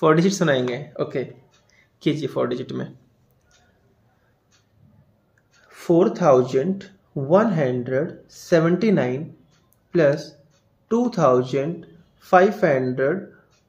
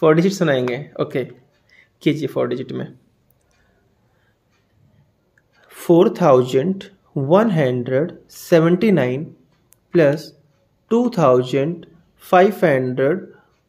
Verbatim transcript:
Four digit सुनाएंगे, okay कीजिए four digit में। Four thousand one hundred seventy nine plus two thousand five hundred